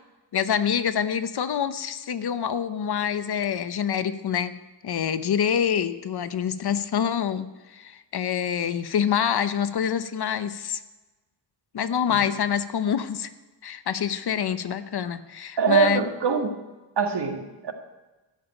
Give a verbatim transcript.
Minhas amigas, amigos, todo mundo seguiu uma- o mais é, genérico, né? É, direito, administração, é, enfermagem, umas coisas assim mais, mais normais, sabe? Mais comuns. Achei diferente, bacana. É, Mas, porque, assim,